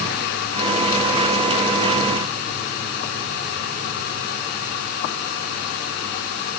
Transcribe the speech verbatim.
(no speech)